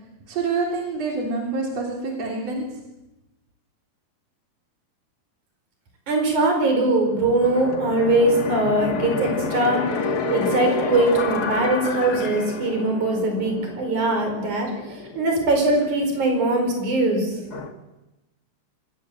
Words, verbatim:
So, do you think they remember specific events? I'm sure they do. Bruno always uh, gets extra excited going to my parents' houses. He remembers the big yard there and the special treats my mom gives.